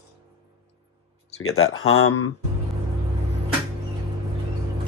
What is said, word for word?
So we get that hum.